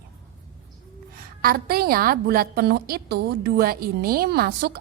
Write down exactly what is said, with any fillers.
Artinya bulat penuh itu dua ini masuk